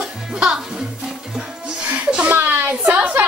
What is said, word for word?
Come on, so